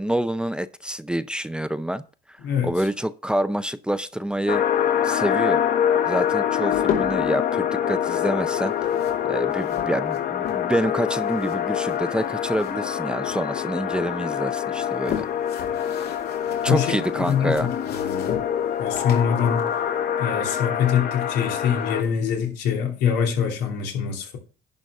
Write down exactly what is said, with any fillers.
Nolan'ın etkisi diye düşünüyorum ben. O Evet. böyle çok karmaşıklaştırmayı seviyor. Zaten çoğu filmini ya pür dikkat izlemezsen e, bir, ya benim kaçırdığım gibi bir sürü detay kaçırabilirsin yani. Sonrasında inceleme izlersin işte böyle. O Çok iyiydi şekilde kanka ya. zaten ya sonradan e, sohbet ettikçe işte inceleme izledikçe yavaş yavaş anlaşılması